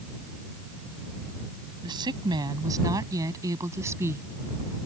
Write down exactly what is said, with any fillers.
The sick man was not yet able to speak.